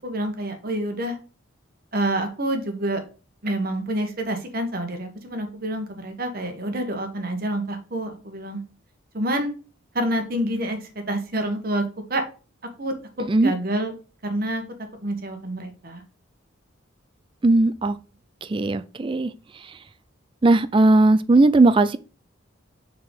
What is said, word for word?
Aku bilang kayak, "Oh ya udah," eee, aku juga memang punya ekspektasi kan sama diri aku, cuman aku bilang ke mereka kayak, "Ya udah doakan aja langkahku," aku bilang. Cuman karena tingginya ekspektasi orang tuaku, Kak, aku takut Mhm. gagal karena aku takut mengecewakan mereka. Mmm, oke oke. Nah, eee, sebelumnya terima kasih